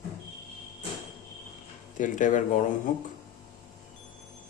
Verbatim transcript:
তেলটা এবার গরম হোক।